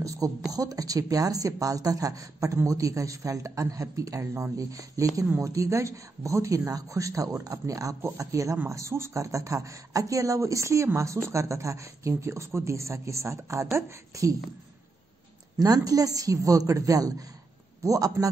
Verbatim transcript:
उसको बहुत अच्छे प्यार से पालता था। But मोतीगज felt unhappy and lonely, लेकिन मोतीगज बहुत ही नाखुश था और अपने आप को अकेला महसूस करता था। अकेला वो इसलिए महसूस करता था क्योंकि उसको देसा के साथ आदत थी। Nonetheless he worked well, वो अपना